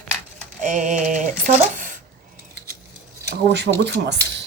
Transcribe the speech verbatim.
آه صدف هو مش موجود في مصر،